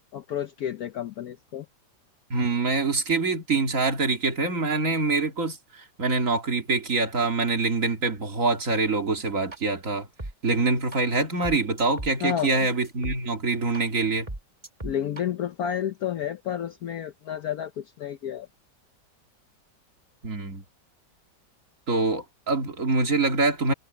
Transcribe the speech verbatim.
Approach किए थे companies को? हम्म, मैं उसके भी तीन चार तरीके थे। मैंने मेरे को मैंने नौकरी पे किया था, मैंने लिंक्डइन पे बहुत सारे लोगों से बात किया था। लिंक्डइन प्रोफाइल है तुम्हारी? बताओ क्या क्या किया हाँ, है अभी तुमने नौकरी ढूंढने के लिए। लिंक्डइन प्रोफाइल तो है पर उसमें उतना ज्यादा कुछ नहीं किया है। हम्म। तो अब मुझे लग रहा है तुम्हें